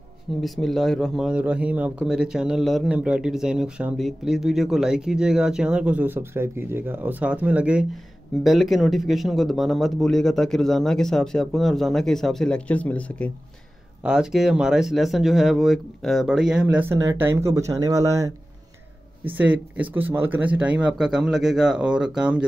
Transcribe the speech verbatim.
बिस्मिल्लाहिर्रहमानिर्रहीम। आपको मेरे चैनल लर्न एम्ब्रॉयडरी डिज़ाइन में खुशामदीद। प्लीज़ वीडियो को लाइक कीजिएगा, चैनल को सब्सक्राइब कीजिएगा और साथ में लगे बेल के नोटिफिकेशन को दबाना मत भूलिएगा ताकि रोज़ाना के हिसाब से आपको ना रोज़ाना के हिसाब से लेक्चर्स मिल सके। आज के हमारा इस लेसन जो है वो एक बड़ी अहम लेसन है, टाइम को बचाने वाला है। इससे इसको इस्तेमाल करने से टाइम आपका कम लगेगा और काम